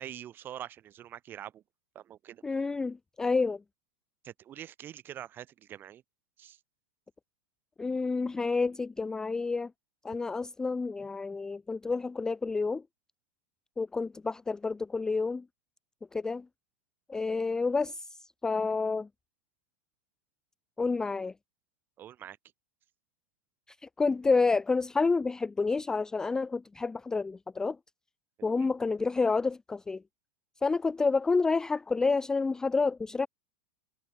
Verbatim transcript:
مي وساره عشان ينزلوا معاك يلعبوا، فاهمه وكده. امم. ايوه. كانت قولي احكي لي كده عن حياتك الجامعيه. امم حياتي الجامعية، انا اصلا يعني كنت بروح الكلية كل يوم، وكنت بحضر برضو كل يوم وكده. إيه وبس فقول معايا. اقول معاكي. كنت كانوا صحابي ما بيحبونيش علشان انا كنت بحب احضر المحاضرات، وهم كانوا بيروحوا يقعدوا في الكافيه. فانا كنت بكون رايحة الكلية عشان المحاضرات، مش